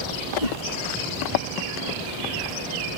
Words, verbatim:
(no speech)